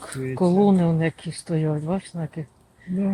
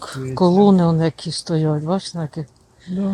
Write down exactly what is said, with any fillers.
колони вони які стоять, бачите, які? Да.